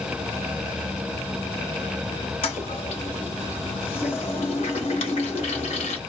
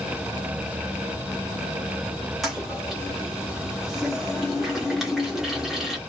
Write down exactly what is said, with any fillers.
(no speech)